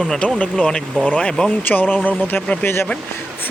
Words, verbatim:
ওনাটা ওনাগুলো অনেক বড় এবং চওড়া ওনার মধ্যে আপনারা পেয়ে যাবেন